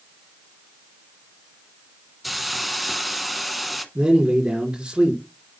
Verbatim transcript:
then lay down to sleep.